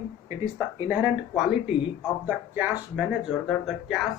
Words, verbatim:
It is the inherent quality of the cash manager that the cash